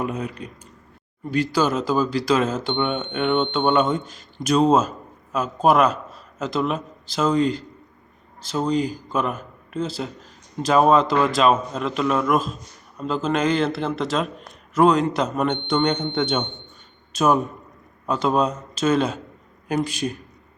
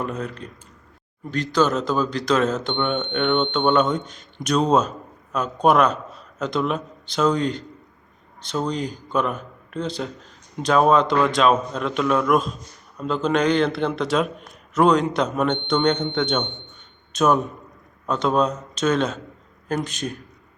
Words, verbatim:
বলা হয় আর কি। ভিতর অথবা ভিতরে অথবা এর অর্থ বলা হয় জৌয়া, করা অথবা সউই, সউই করা, ঠিক আছে। যাওয়া অথবা যাও এর অর্থ হলো রোহ, আমরা কোনো এই এখান থেকে যার রো ইনতা মানে তুমি এখান থেকে যাও। চল অথবা চইলা, এমসি।